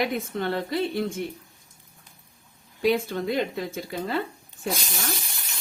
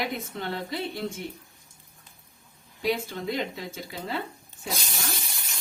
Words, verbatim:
அரை டீஸ்பூன் அளவுக்கு இஞ்சி பேஸ்ட் வந்து எடுத்து வச்சிருக்கேங்க, சேர்த்துக்கலாம்.